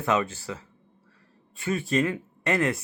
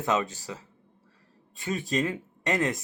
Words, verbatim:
Savcısı. Türkiye'nin en eski